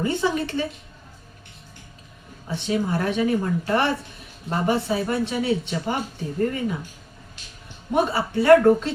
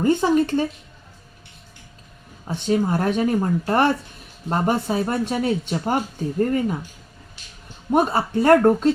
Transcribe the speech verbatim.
कोणी सांगितले? असे महाराजांनी म्हणताच बाबासाहेबांच्याने जबाब देवेना. मग आपल्या डोकी